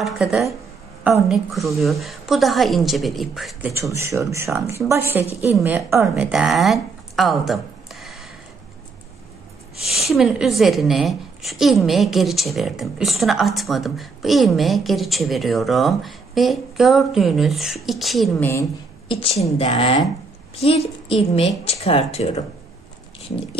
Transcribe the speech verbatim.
arkada örnek kuruluyor. Bu daha ince bir iple çalışıyorum şu an. Şimdi baştaki ilmeği örmeden aldım. Şimin üzerine şu ilmeği geri çevirdim. Üstüne atmadım. Bu ilmeği geri çeviriyorum ve gördüğünüz şu iki ilmeğin içinden bir ilmek çıkartıyorum. Şimdi